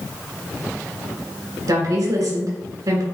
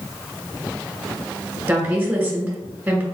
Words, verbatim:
Don Pease listened and